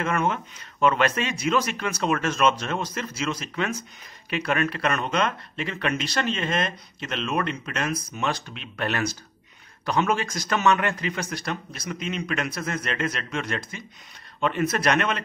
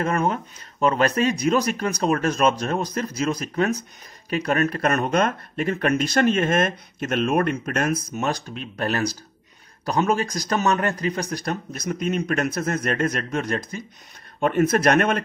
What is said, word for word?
कारण होगा, और वैसे ही जीरो सीक्वेंस का वोल्टेज ड्रॉप जो है वो सिर्फ जीरो सीक्वेंस के करंट के कारण होगा, लेकिन कंडीशन ये है कि the load impedance must be balanced. तो हम लोग एक सिस्टम मान रहे हैं थ्री फेज सिस्टम जिसमें तीन इंपिडेंसेस हैं, जेड ए, जेड बी और जेड सी, और इनसे जाने वाले